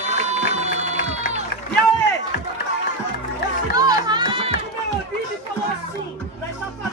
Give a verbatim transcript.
E aí? Esse nome, como eu ouvi, ele falou assim, nós só